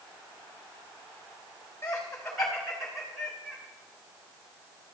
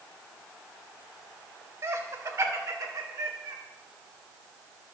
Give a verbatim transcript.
(no speech)